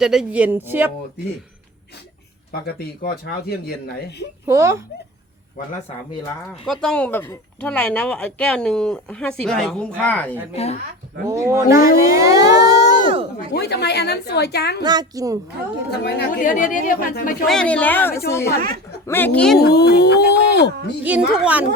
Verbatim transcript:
จะได้เย็นเสียบโอ้ที่ปกติก็เช้าเที่ยงเย็นไหนโหวันละสามเวลาก็ต้องแบบเท่าไหร่นะแก้วหนึ่งห้าสิบให้คุ้มค่านี่โอ้ได้แล้วอุ้ยทำไมอันนั้นสวยจังน่ากินทำไมน่ากินเดี๋ยวเดี๋ยวเดี๋ยวมาโชว์แม่นี่แล้วแม่กินกินทุกวัน